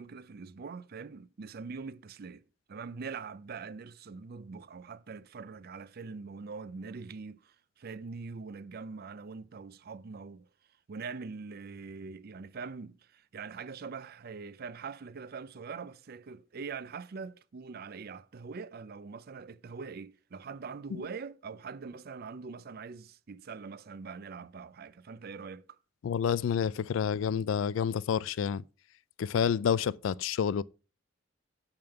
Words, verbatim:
كده في الاسبوع، فاهم، نسميه يوم التسليه. تمام، نلعب بقى، نرسم، نطبخ، او حتى نتفرج على فيلم ونقعد نرغي، فاهمني، ونتجمع انا وانت واصحابنا و... ونعمل آه، يعني فاهم، يعني حاجه شبه آه، فاهم، حفله كده، فاهم، صغيره. بس هي كده- ايه يعني، حفله تكون على ايه، على التهويه. آه، لو مثلا التهويه ايه، لو حد عنده هوايه او حد مثلا عنده مثلا عايز يتسلى مثلا بقى، نلعب بقى او حاجه. فانت ايه رايك؟ والله يا زميلي، هي فكرة جامدة جامدة طرش يعني. كفاية الدوشة بتاعت الشغل